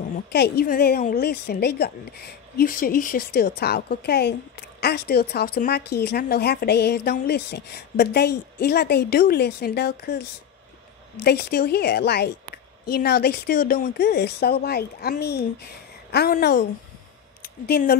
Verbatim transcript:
Okay, even if they don't listen, they got you should you should still talk. Okay, I still talk to my kids. I know half of their ass don't listen, but they it's like they do listen though, cause they still here. Like, you know, they still doing good. So like, I mean, I don't know. Then the